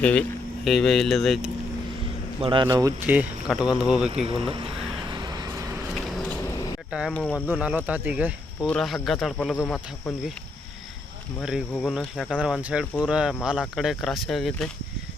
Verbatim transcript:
Heavy highway ಇಲ್ಲದೈತಿ. ಬಡಾನ ಉಚ್ಚಿ ಕಟ್ಕೊಂಡು ಹೋಗ್ಬೇಕು. ಈಗ ಒಂದು ಟೈಮು ಒಂದು ನಲ್ವತ್ತಾತೀಗ ಪೂರ ಹಗ್ಗ ತಡ್ಪಲ್ಲದು ಮತ್ತು ಹಾಕೊಂಡ್ವಿ. ಮರಿಗೆ ಹೋಗೋಣ. ಯಾಕಂದ್ರೆ ಒಂದು ಸೈಡ್ ಪೂರ ಮಾಲ್ ಆ ಕಡೆ ಕ್ರಾಸ್ ಆಗೈತೆ,